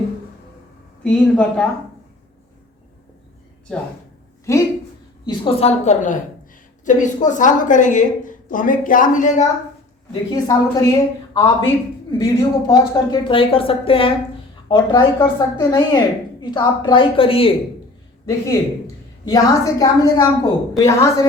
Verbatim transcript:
तीन बटा चार। ठीक, इसको सॉल्व करना है। जब इसको सॉल्व करेंगे तो हमें क्या मिलेगा, देखिए सॉल्व करिए। आप भी वीडियो को पॉज करके ट्राई कर सकते हैं, और ट्राई कर सकते नहीं है आप ट्राई करिए। देखिए यहाँ से क्या मिलेगा हमको, तो यहाँ से